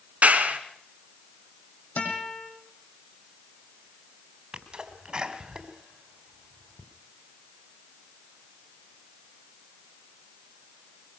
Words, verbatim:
(no speech)